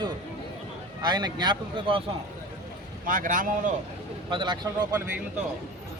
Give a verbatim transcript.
ఆయన జ్ఞాపకం కోసం మా గ్రామంలో పది లక్షల రూపాయల వ్యయంతో